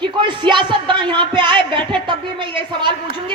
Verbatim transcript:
कि कोई सियासतदान यहाँ पे आए बैठे, तब भी मैं ये सवाल पूछूंगी